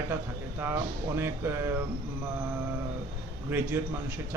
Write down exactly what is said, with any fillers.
থাকে তা অনেক গ্রাজুয়েট মানুষের